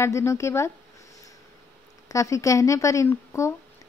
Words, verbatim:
चार दिनों के बाद काफ़ी कहने पर इनको